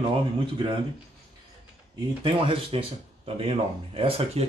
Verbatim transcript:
enorme, muito grande, e tem uma resistência também enorme. Essa aqui é